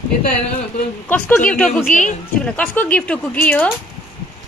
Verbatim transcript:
कसको गिफ्ट हो कुकी? कसको गिफ्ट हो कुकी हो?